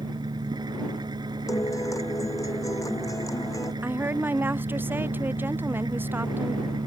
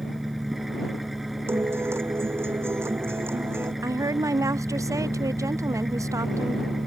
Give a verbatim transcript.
I heard my master say to a gentleman who stopped him,